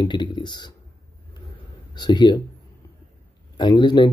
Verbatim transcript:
ninety degrees. So here angle is ninety